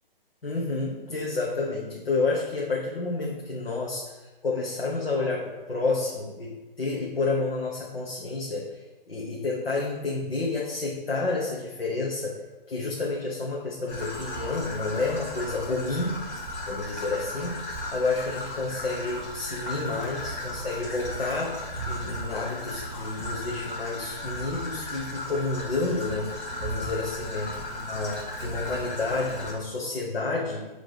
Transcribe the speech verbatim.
Uhum, exatamente. Então eu acho que a partir do momento que nós começarmos a olhar para o próximo e ter e pôr a mão na nossa consciência e e tentar entender e aceitar essa diferença, que justamente é só uma questão de opinião, não é uma coisa ruim, vamos dizer assim, aí eu acho que a gente consegue se unir mais, consegue voltar em em hábitos que nos deixam mais unidos e comungando, né, vamos dizer assim, né, a de uma humanidade, de uma sociedade